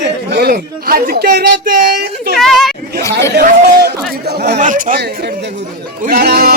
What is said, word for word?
আজকে রাতে